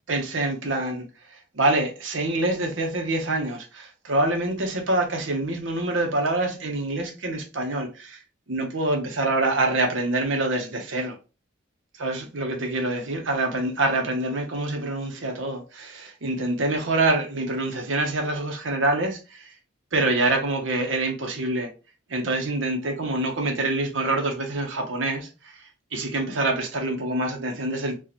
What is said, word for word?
Pensé en plan, vale, sé inglés desde hace diez años, probablemente sepa casi el mismo número de palabras en inglés que en español. No puedo empezar ahora a reaprendérmelo desde cero. ¿Sabes lo que te quiero decir? A, reapren- a reaprenderme cómo se pronuncia todo. Intenté mejorar mi pronunciación así a rasgos generales, pero ya era como que era imposible. Entonces intenté como no cometer el mismo error dos veces en japonés y sí que empezar a prestarle un poco más atención desde el